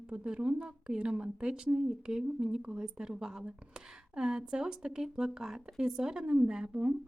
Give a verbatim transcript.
подарунок і романтичний, який мені колись дарували. Це ось такий плакат із зоряним небом.